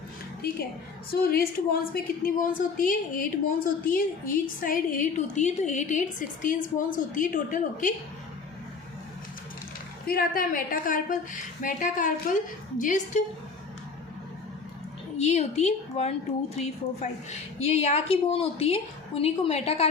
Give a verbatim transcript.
ठीक है। So rest bonds में कितनी बॉन्ड्स होती है, एट बॉन्ड्स होती है, ईच साइड एट होती है, तो एट एट सिक्सटीन बॉन्ड्स होती है टोटल। ओके, फिर आता है मेटाकार्पल। मेटाकार्पल जस्ट ये होती है one two three four five, ये यहाँ की बोन होती है, उन्हीं को मेटाकार्पल